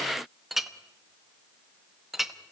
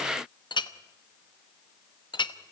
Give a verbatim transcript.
(no speech)